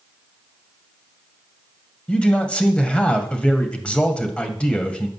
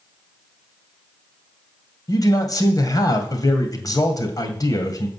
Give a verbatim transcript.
You do not seem to have a very exalted idea of humanity.